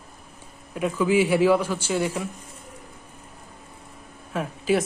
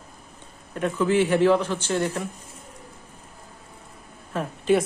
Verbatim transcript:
এটা খুবই হেভি বাতাস হচ্ছে, দেখেন। হ্যাঁ, ঠিক আছে।